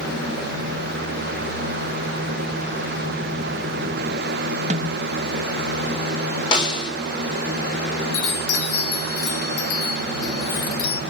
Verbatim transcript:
(no speech)